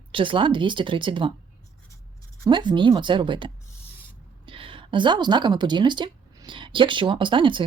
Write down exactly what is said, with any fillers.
числа двісті тридцять два. Ми вміємо це робити. За ознаками подільності, якщо остання цифра